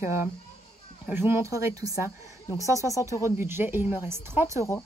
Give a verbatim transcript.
Euh, je vous montrerai tout ça. Donc cent soixante euros de budget et il me reste trente euros.